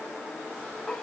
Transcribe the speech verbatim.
(no speech)